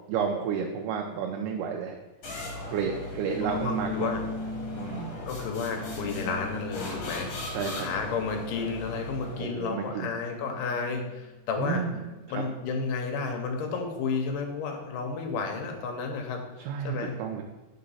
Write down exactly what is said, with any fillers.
ยอมคุยเพราะว่าตอนนั้นไม่ไหวเลยเกรดเกรดเราก็มากกว่าก็คือว่าคุยในร้านนั่นเลยถูกไหมลูกค้าก็มากินอะไรก็มากินเราก็อายก็อายแต่ว่ามันยังไงได้มันก็ต้องคุยใช่ไหมเพราะว่าเราไม่ไหวแล้วตอนนั้นนะครับใช่ไหมต้อง